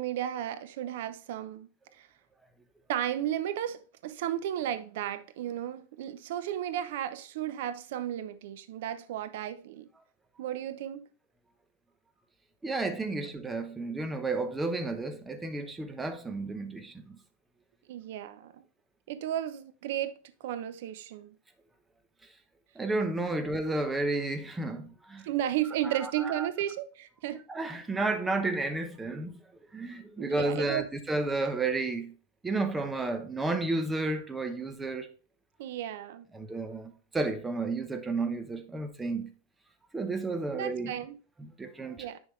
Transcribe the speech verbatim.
Media ha- should have some time limit or s- something like that, you know. L- social media ha- should have some limitation. That's what I feel. What do you think? Yeah, I think it should have, you know, by observing others, I think it should have some limitations. Yeah, it was great conversation. I don't know, it was a very, Nice, interesting conversation. not not in any sense, Yeah, because it uh, was. this was a very, you know, from a non-user to a user, Yeah, and uh, sorry, from a user to a non-user. I'm saying, so this was a that's very fine. different. Yeah.